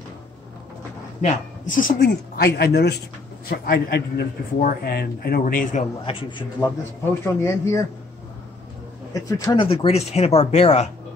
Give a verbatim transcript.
Now, this is something I, I noticed. I, I didn't notice before, and I know Renee's going to actually should love this poster on the end here. It's Return of the Greatest Hanna-Barbera